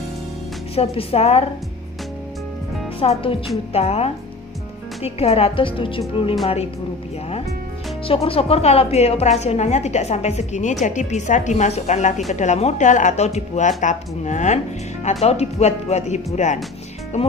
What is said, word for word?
sebesar satu juta tiga ratus tujuh puluh lima ribu rupiah. Syukur-syukur kalau biaya operasionalnya tidak sampai segini, jadi bisa dimasukkan lagi ke dalam modal atau dibuat tabungan atau dibuat-buat hiburan.